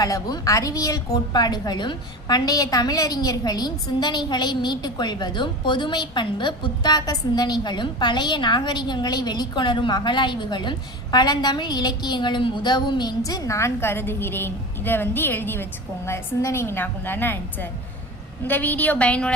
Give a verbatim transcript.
அளவும் அறிவியல் கோட்பாடுகளும் பண்டைய தமிழறிஞர்களின் சிந்தனைகளை மீட்டுக் கொள்வதும் பொதுமை பண்பு புத்தாக்க சிந்தனைகளும் பழைய நாகரிகங்களை வெளிக்கொணரும் அகலாய்வுகளும் பழந்தமிழ் இலக்கியங்களும் உதவும் என்று நான் கருதுகிறேன். இதை வந்து எழுதி வச்சுக்கோங்க. சிந்தனை வினாக்குண்டான ஆன்சர். இந்த வீடியோ பயனுள்ள